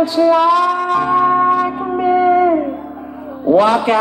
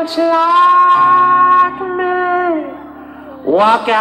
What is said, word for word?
It's like me walk out.